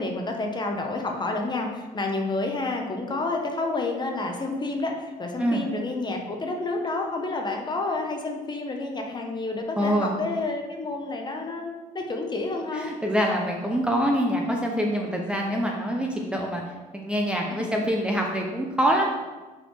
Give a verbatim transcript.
Việc mình có thể trao đổi, học hỏi lẫn nhau. Mà nhiều người ha, cũng có cái thói quen á là xem phim đó, rồi xem phim Ừm. rồi nghe nhạc của cái đất nước đó. Hông biết là bạn có hay xem phim rồi nghe nhạc Hàn nhiều để có thể học Ồ. cái cái môn này nó nó nó chuẩn chỉ hơn hông? Thực ra là mình cũng có nghe nhạc, có xem phim nhưng mà thực ra nếu mà nói với trình độ mà mình nghe nhạc với xem phim để học thì cũng khó lắm.